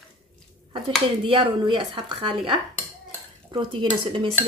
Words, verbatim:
هادو حين ديارو إنه يا أصحاب خالي أه روتي جينا سلمي